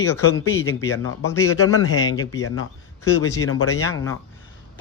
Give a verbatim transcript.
ก็เครื่องปี้จึงเปลี่ยนเนาะบางทีก็จนมันแห้งจึงเปลี่ยนเนาะคือไปซีน้ำบริยั่งเนาะ